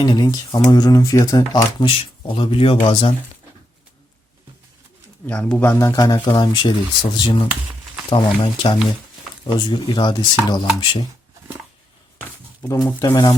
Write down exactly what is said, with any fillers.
Aynı link ama ürünün fiyatı artmış olabiliyor bazen. Yani bu benden kaynaklanan bir şey değil. Satıcının tamamen kendi özgür iradesiyle olan bir şey. Bu da muhtemelen